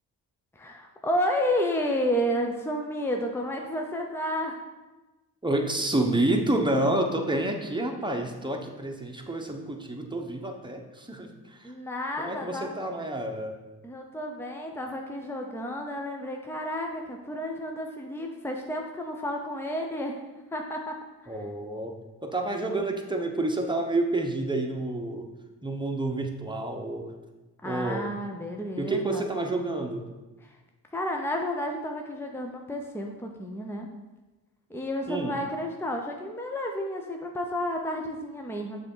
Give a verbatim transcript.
Oi, sumido, como é que você tá? Oi, sumido? Não, eu tô bem aqui, rapaz. Tô aqui presente, conversando contigo, tô vivo até. Como é que Nada, você tá? tá, Mayara? Eu tô bem, tava aqui jogando, eu lembrei, caraca, cara, por onde anda o Felipe? Faz tempo que eu não falo com ele. Oh, eu tava jogando aqui também, por isso eu tava meio perdido aí no, no mundo virtual. Oh, Ah, e o que que você beleza. tava jogando? Cara, na verdade eu tava aqui jogando no P C um pouquinho, né? E você não vai Hum, acreditar, eu joguei bem levinho assim pra passar a tardezinha mesmo.